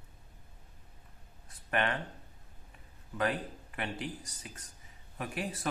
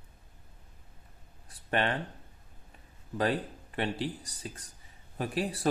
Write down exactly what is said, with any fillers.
span by twenty-six. Okay, so